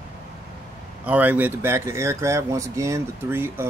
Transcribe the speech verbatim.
All right, we're at the back of the aircraft. Once again, the three of